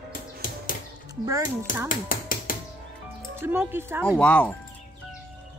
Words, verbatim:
Burn salmon. Smoky salmon. Oh wow.